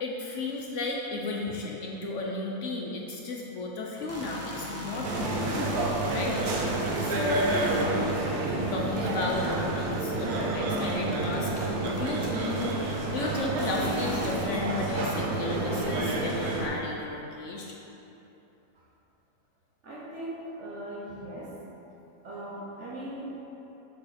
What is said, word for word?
It feels like evolution into a new team. It's just both of you now. It's not two couple, right? So talking about routines, uh, next I like to ask you, do you think do you think love is different when you're single versus when you're married or engaged? I think uh, yes. Um, I mean,